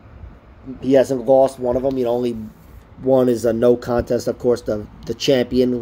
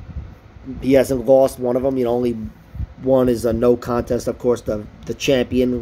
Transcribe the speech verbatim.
he hasn't lost one of them. You know, only one is a no contest. Of course, the the champion